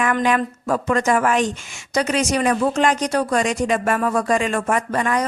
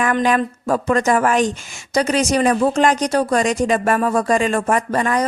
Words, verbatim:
આમને આમ બપોર થવા આવી તો ક્રિશીને ભૂખ લાગી તો ઘરેથી ડબ્બામાં વઘારેલો ભાત બનાવ્યો